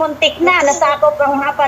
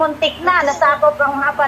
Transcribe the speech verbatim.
Muntik na, nasakop ang hapa